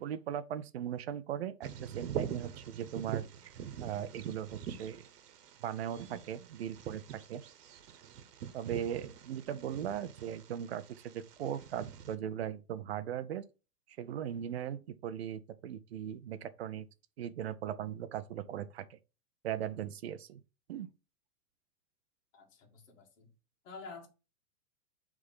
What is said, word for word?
ফলিফলাফান simulation করে at the same টাইমে হচ্ছে যে তোমার এগুলো হচ্ছে বানায়ও থাকে, বিল করে থাকে। তবে যেটা বললা যে একদম গ্রাফিক্সের যে কোর কাজগুলো যেগুলো একদম হার্ডওয়্যার বেস, সেগুলো ইঞ্জিনিয়ারিং ট্রিপলি, তারপর ইটি, মেকাট্রনিক্স এই ধরনের ফলাফলগুলো কাজগুলো করে থাকে রাদার দেন সিএসসি। আচ্ছা, বুঝতে পারছি। তাহলে আজ